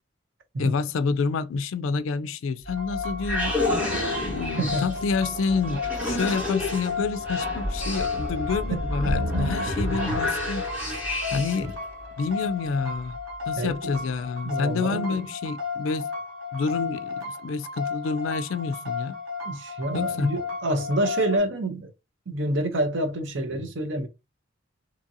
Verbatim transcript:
E, WhatsApp'a durum atmışım, bana gelmiş diyor. Sen nasıl diyor tatlı yersin, şöyle yaparsın ya, böyle saçma bir şey yaptım görmedim ben hayatımda. Her şeyi böyle baskı. Hani bilmiyorum ya. Nasıl Evet, yapacağız ya? Sende var mı vallahi böyle bir şey? Böyle durum, böyle sıkıntılı durumlar yaşamıyorsun ya. ya Yoksa y- aslında şöyle ben gündelik hayatta yaptığım şeyleri söylemiyorum.